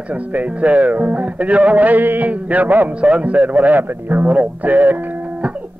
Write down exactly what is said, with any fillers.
Some spade too. And you're away. Your mom, son said, what happened to your little dick?